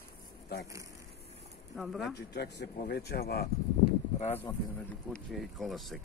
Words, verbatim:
Tako. Dobro. Znači čak se povećava razmak između kuće i koloseka.